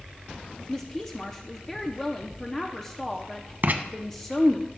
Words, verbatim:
Miss Peasemarsh was very willing, for now her stall, that had been so